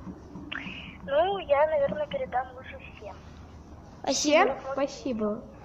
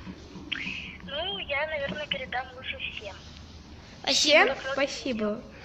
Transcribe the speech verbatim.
Ну, я, наверное, передам лучше всем. Всем? Спасибо.